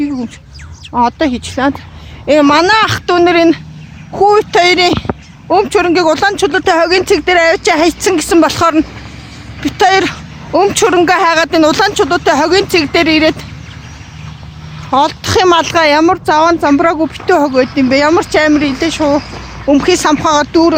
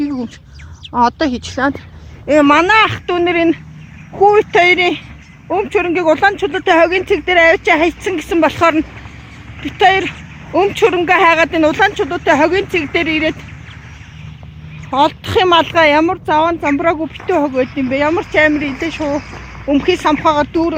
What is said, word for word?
Одоо хичлээд э манай ах дүүнэрийн хүүт хоёрын өмч хөрөнгийг улаан чулуутай хогийн цэг дээр авчи хайцсан гэсэн болохоор нь бит хоёр өмч хөрөнгөө хайгаад энэ улаан чулуутай хогийн цэг дээр ирээд олдох юм алгаа ямар заван замбраагүй битүү хог байд юм бэ? Ямар ч амир илээ шүү. Өмхий самхаага дүүр